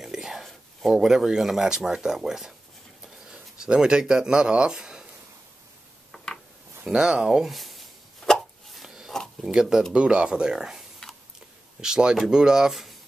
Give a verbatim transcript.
candy, or whatever you're going to match mark that with. So then we take that nut off. Now you can get that boot off of there. You slide your boot off,